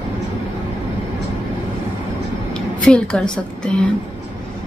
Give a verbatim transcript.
Fill कर सकते हैं।